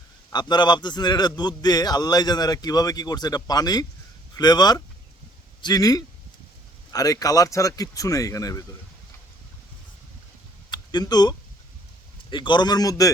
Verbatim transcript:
আপনারা ভাবতেছেন এটা দুধ দিয়ে আল্লাহ জানে এরা কীভাবে কী করছে। এটা পানি, ফ্লেভার, চিনি আর এই কালার ছাড়া কিচ্ছু নেই এখানের ভিতরে। কিন্তু এই গরমের মধ্যে